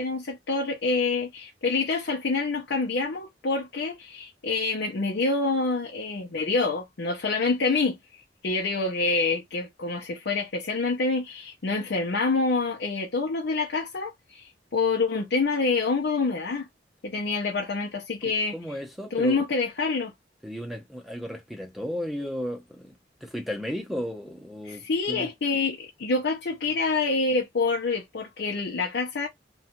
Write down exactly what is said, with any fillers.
en un sector eh, peligroso. Al final nos cambiamos porque eh, me, me dio, eh, me dio, no solamente a mí, que yo digo que, que como si fuera especialmente a mí, nos enfermamos eh, todos los de la casa por un tema de hongo de humedad que tenía el departamento, así que ¿cómo eso? Tuvimos que dejarlo. ¿Te dio una, algo respiratorio? ¿Te fuiste al médico? O, sí, ¿cómo? Es que yo cacho que era eh, por porque la casa